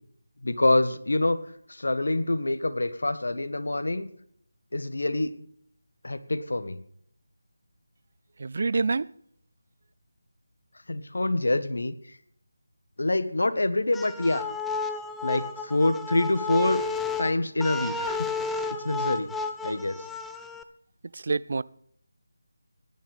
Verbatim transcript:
because you know struggling to make a breakfast early in the morning is really hectic for me. Every day, man. Don't judge me, like not every day but yeah, like four three to four times in a week it's necessary, I guess. It's late morning.